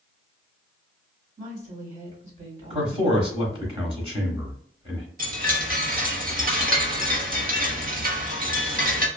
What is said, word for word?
Carthoris left the council chamber, and